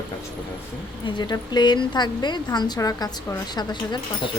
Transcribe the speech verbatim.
কাজ করা আছে। এই যেটা প্লেন থাকবে ধান ছড়া কাজ করা সাতাশ হাজার পাঁচশো।